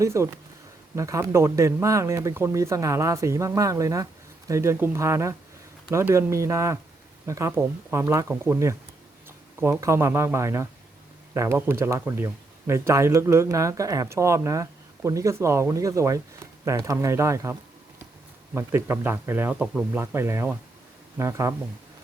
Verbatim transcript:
ที่สุดนะครับโดดเด่นมากเลยเป็นคนมีสง่าราศีมากๆเลยนะในเดือนกุมภานะแล้วเดือนมีนานะครับผมความรักของคุณเนี่ยก็เข้ามามากมายนะแต่ว่าคุณจะรักคนเดียวในใจลึกๆนะก็แอบชอบนะคนนี้ก็หล่อคนนี้ก็สวยแต่ทำไงได้ครับมันติดกับดักไปแล้วตกหลุมรักไปแล้วนะครับผม